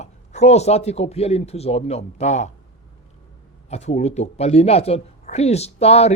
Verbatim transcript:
โครสัตที่เขาเพียรินทุจอมนอมตาอทูลุตุกปลีน่าจนคริสตา